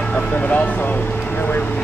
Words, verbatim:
but also